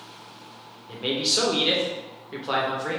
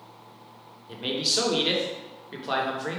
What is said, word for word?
"It may be so, Edith," replied Humphrey.